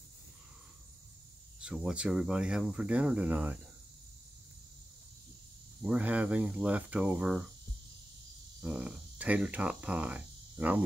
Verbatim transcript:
So what's everybody having for dinner tonight? We're having leftover uh, tater tot pie. And I'm